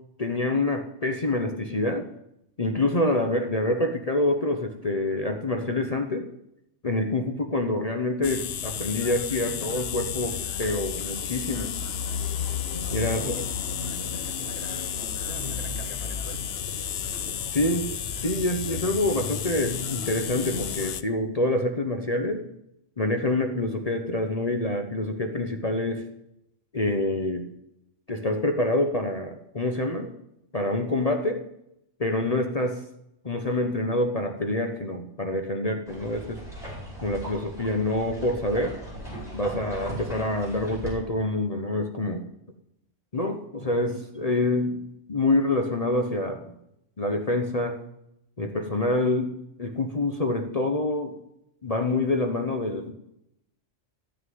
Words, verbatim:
tenía una pésima elasticidad, incluso de haber, de haber practicado otros este, artes marciales antes. En el Kung Fu fue cuando realmente aprendí a estirar todo el cuerpo, pero muchísimo. Era Sí, sí, es, es algo bastante interesante porque, digo, todas las artes marciales manejan una filosofía detrás, ¿no? Y la filosofía principal es, eh, que estás preparado para, ¿cómo se llama? Para un combate, pero no estás, ¿cómo se llama? Entrenado para pelear, sino para defenderte, ¿no? Esa es como la filosofía, no por saber vas a empezar a dar golpeando a todo el mundo, ¿no? Es como, no, o sea, es eh, muy relacionado hacia la defensa eh, personal. El Kung Fu sobre todo va muy de la mano del,